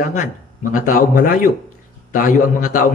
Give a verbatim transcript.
Mga taong malayo, tayo ang mga taong